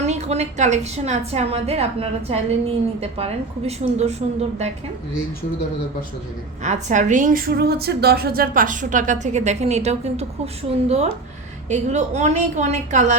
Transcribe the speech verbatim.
অনেক অনেক কালেকশন আছে আমাদের, আপনারা চাইলে নিয়ে নিতে পারেন। খুবই সুন্দর সুন্দর দেখেন। রিং শুরু দশ হাজার পাঁচশো থেকে। আচ্ছা, রিং শুরু হচ্ছে দশ হাজার পাঁচশো টাকা থেকে। দেখেন এটাও কিন্তু খুব সুন্দর। এগুলো অনেক অনেক কালার